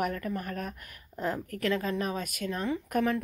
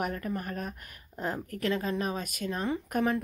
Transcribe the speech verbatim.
ඔයාලට මහලා ඉගෙන ගන්න අවශ්‍ය නම් කමෙන්ට්